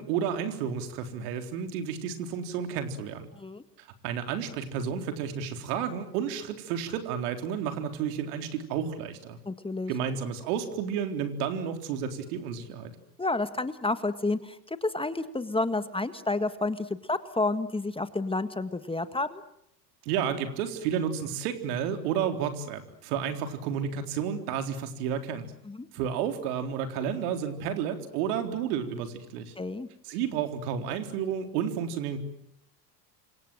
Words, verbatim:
oder Einführungstreffen helfen, die wichtigsten Funktionen kennenzulernen. Mhm. Eine Ansprechperson für technische Fragen und Schritt-für-Schritt-Anleitungen machen natürlich den Einstieg auch leichter. Natürlich. Gemeinsames Ausprobieren nimmt dann noch zusätzlich die Unsicherheit. Ja, das kann ich nachvollziehen. Gibt es eigentlich besonders einsteigerfreundliche Plattformen, die sich auf dem Land schon bewährt haben? Ja, gibt es. Viele nutzen Signal oder WhatsApp für einfache Kommunikation, da sie fast jeder kennt. Mhm. Für Aufgaben oder Kalender sind Padlet oder Doodle übersichtlich. Okay. Sie brauchen kaum Einführung und funktionieren